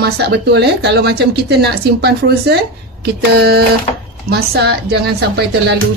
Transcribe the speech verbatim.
Masak betul eh. Kalau macam kita nak simpan frozen, kita masak jangan sampai terlalu